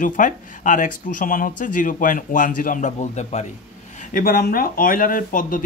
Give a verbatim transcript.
Zero five আর x two সমান হচ্ছে zero point one zero আমরা বলতে পারি। এবার আমরা অয়লারের পদ্ধতি